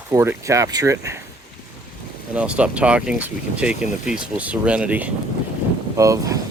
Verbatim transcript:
record it, capture it, and I'll stop talking so we can take in the peaceful serenity of